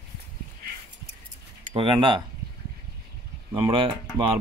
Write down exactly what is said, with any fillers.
ഇപ്പോൾ കണ്ട നമ്മുടെ ബാർബർ